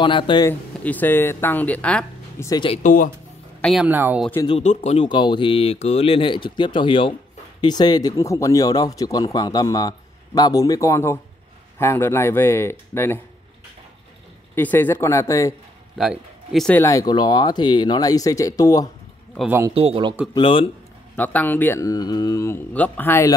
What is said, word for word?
Con a tê i xê tăng điện áp, i xê chạy tua. Anh em nào trên YouTube có nhu cầu thì cứ liên hệ trực tiếp cho Hiếu. i xê thì cũng không còn nhiều đâu, chỉ còn khoảng tầm ba bốn mươi con thôi. Hàng đợt này về đây này, i xê Z con a tê. Đấy, i xê này của nó thì nó là i xê chạy tua, vòng tua của nó cực lớn, nó tăng điện gấp hai lần.